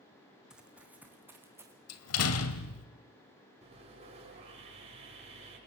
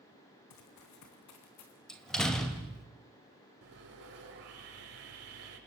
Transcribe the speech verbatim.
(no speech)